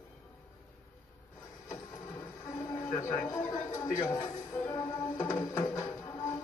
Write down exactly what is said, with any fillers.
じゃあ、社員、行ってきます。